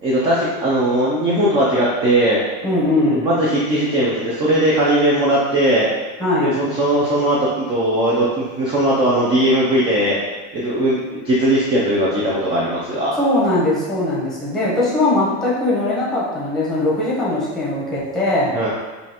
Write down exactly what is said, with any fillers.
えっと、確かあの日本とは違って、うんうん、まず筆記試験をして、それで仮免もらって、はい、で そ, そのその後とその後あの ディーエムブイ で、えっと、実技試験というのは聞いたことがありますが。そうなんです、そうなんです。で、私は全く乗れなかったので、そのろくじかんの試験を受けて、うん